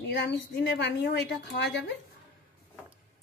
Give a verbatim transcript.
নিরামিষ দিনে বানিয়েও এটা খাওয়া যাবে।